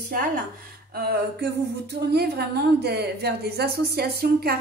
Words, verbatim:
sociales, euh, que vous vous tourniez vraiment des, vers des associations caritables.